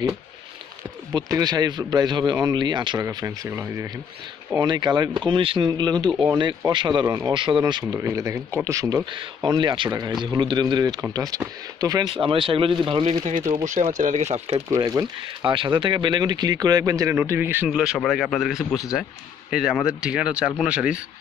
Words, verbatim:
প্রত্যেকটা শাড়ির প্রাইস হবে অনলি আটশো টাকা ফ্রেন্ডস। এগুলো হয় যে দেখেন অনেক কালার কম্বিনেশনগুলো কিন্তু অনেক অসাধারণ অসাধারণ সুন্দর, এগুলো দেখেন কত সুন্দর, অনলি আটশো টাকা। এই যে হলুদের মধ্যে রেড কন্ট্রাস্ট। তো ফ্রেন্ডস আমার এই শাড়িগুলো যদি ভালো লেগে থাকে তো অবশ্যই আমার চ্যানেলটাকে সাবস্ক্রাইব করে রাখবেন, আর সাথে থাকা বেল আইকনটি ক্লিক করে রাখবেন যেন নোটিফিকেশনগুলো সবার আগে আপনাদের কাছে পৌঁছে যায়। এই যে আমাদের ঠিকানাটা হচ্ছে আলপনা শাড়িজ।